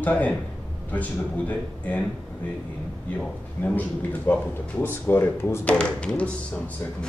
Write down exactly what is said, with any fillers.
puta n. To će da bude n v in je ovde. Ne može da bude dva puta plus, gore je plus, gore je minus, samo sekundu